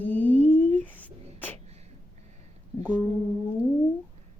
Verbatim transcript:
Їсть гру